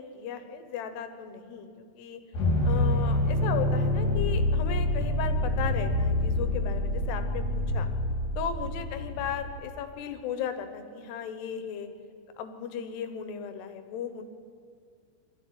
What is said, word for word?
किया है, ज़्यादा तो नहीं क्योंकि अ, ऐसा होता है ना कि हमें कई बार पता रहता है चीज़ों के बारे में, जैसे आपने पूछा, तो मुझे कई बार ऐसा फ़ील हो जाता था कि हाँ, ये है, अब मुझे ये होने वाला है, वो हो